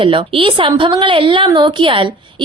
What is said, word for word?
ഈ സംഭവങ്ങളെല്ലാം നോക്കിയാൽ